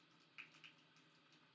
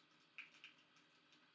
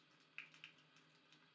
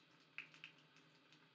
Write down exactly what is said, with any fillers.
(no speech)